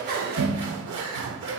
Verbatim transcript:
(no speech)